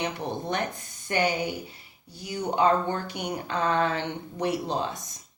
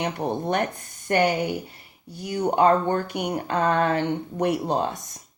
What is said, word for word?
example, let's say you are working on weight loss